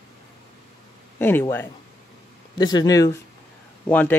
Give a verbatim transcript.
Anyway, this is news. One thing.